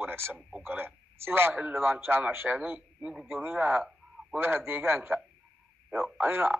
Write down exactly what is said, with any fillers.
wanaagsan u galeen sida xildhibaan jaamac sheegay in gudoomiyaha golaha deegaanka